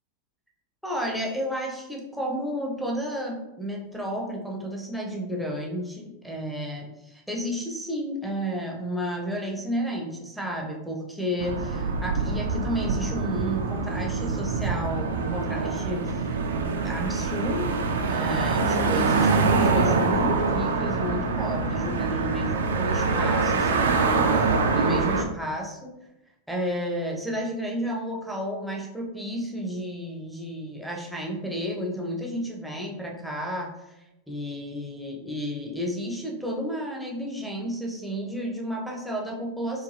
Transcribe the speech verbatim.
Olha, eu acho que como toda metrópole, como toda cidade grande, é, existe sim é, uma violência inerente, sabe? Porque aqui, e aqui também existe um, um contraste social, um contraste absurdo, é, de coisas de pessoas muito ricas e muito pobres vivendo no mesmo espaço, no mesmo espaço. É, cidade grande é um local mais propício de, de achar emprego, então muita gente vem para cá e, e existe toda uma negligência assim de, de uma parcela da população.